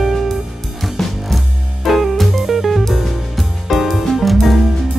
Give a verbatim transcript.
(no speech)